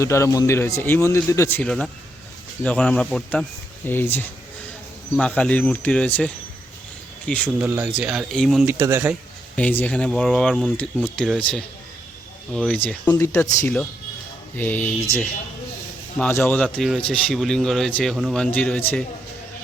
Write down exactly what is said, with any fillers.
দুটো আরও মন্দির হয়েছে, এই মন্দির দুটো ছিল না যখন আমরা পড়তাম। এই যে মা কালীর মূর্তি রয়েছে, কি সুন্দর লাগছে। আর এই মন্দিরটা দেখাই, এই যে এখানে বড় বাবার মূর্তি রয়েছে। ওই যে মন্দিরটা ছিল, এই যে মা জগদ্ধাত্রী রয়েছে, শিবলিঙ্গ রয়েছে, হনুমানজি রয়েছে,